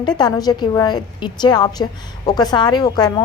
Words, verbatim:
అంటే తనుజకి ఇచ్చే ఆప్షన్ ఒకసారి ఒక అమౌంట్